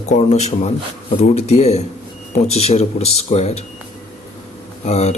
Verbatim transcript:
কর্ণ সমান রুট দিয়ে পঁচিশের উপর স্কোয়ার আর